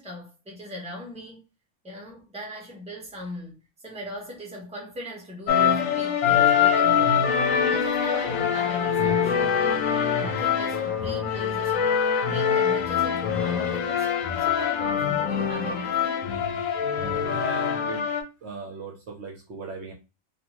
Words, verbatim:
stuff which is around me, you know, then I should build some some audacity, some confidence to do those big things because as of now I don't have any such bucket list of dream places or dream adventures into my bucket list. So what about you? Do you have any of them? Yeah, I did uh, lots of like scuba diving